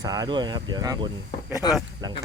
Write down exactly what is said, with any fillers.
ษาด้วยนะครับเดี๋ยวข้างบนหลัง